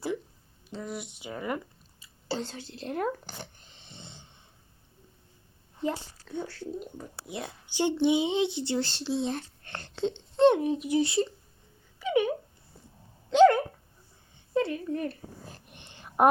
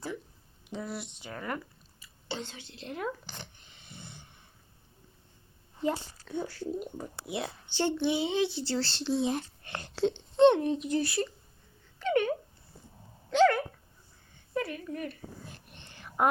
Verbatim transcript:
Özür dilerim. Özür dilerim. Ya şimdi bak ya. Ya nereye gidiyorsun ya? Nereye gidiyorsun? Nereye? Nereye? Nereye? Nereye?